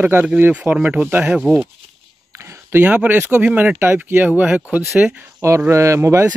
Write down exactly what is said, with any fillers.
प्रकार के फॉर्मेट होता है वो। तो यहाँ पर इसको भी मैंने टाइप किया हुआ है खुद से और मोबाइल से